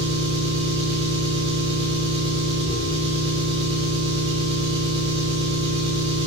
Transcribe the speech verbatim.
(no speech)